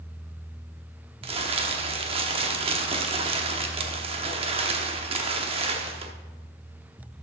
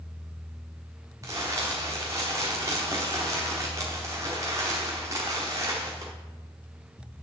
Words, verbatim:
(no speech)